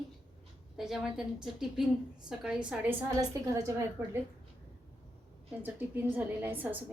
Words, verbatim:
त्याच्यामुळे त्यांचं टिफिन सकाळी साडेसहालाच ते घराच्या बाहेर पडले. त्यांचा टिफिन झालेला आहे सासूबाई